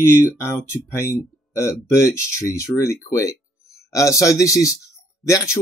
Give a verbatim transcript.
you how to paint uh, birch trees really quick. Uh, so this is the actual